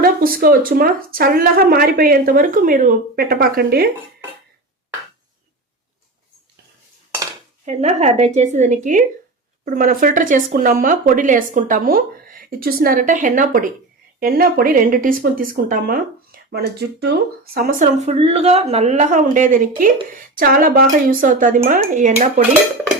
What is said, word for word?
కూడా పూసుకోవచ్చుమా. చల్లగా మారిపోయేంత వరకు మీరు పెట్టపాకండి. హెన్నా హెయిర్ డై చేసేదానికి ఇప్పుడు మనం ఫిల్టర్ చేసుకున్నామా, పొడిలో వేసుకుంటాము. ఇది చూసినారంటే హెన్నా పొడి. హెన్నా పొడి రెండు టీ స్పూన్ తీసుకుంటామా. మన జుట్టు సంవత్సరం ఫుల్గా నల్లగా ఉండేదానికి చాలా బాగా యూస్ అవుతుంది మా ఈ హెన్నా పొడి.